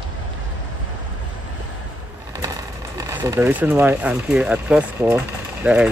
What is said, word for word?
So the reason why I'm here at Costco dahil